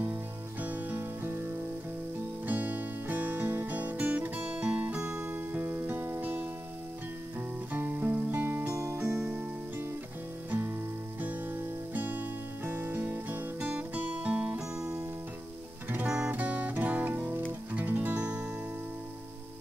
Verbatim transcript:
(no speech)